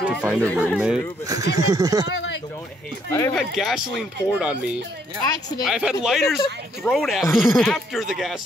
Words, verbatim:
To find a roommate. Don't hate. I have had gasoline poured on me. Accident. I've had lighters thrown at me after the gas.